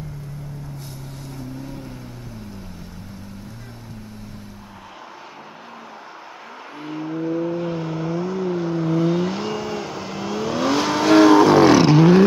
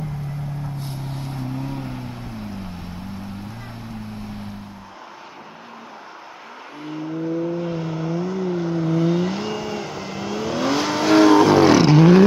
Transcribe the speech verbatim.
(no speech)